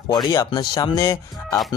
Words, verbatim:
পরেই আপনার সামনে আপনার